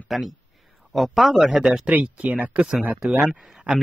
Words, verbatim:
O Powerheader traitjének köszönhetően